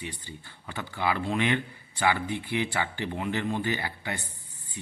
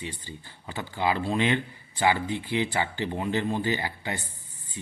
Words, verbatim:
তেইশ অর্থাৎ কার্বনের চারদিকে চারটে বন্ডের মধ্যে একটা